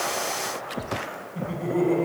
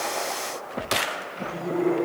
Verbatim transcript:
(no speech)